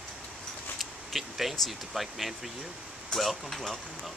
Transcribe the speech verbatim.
Getting fancy at the Bike Man for you. Welcome, welcome, welcome.